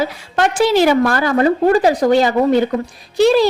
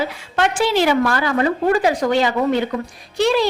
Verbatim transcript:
பச்சை நிறம் மாறாமலும் கூடுதல் சுவையாகவும் இருக்கும். கீரை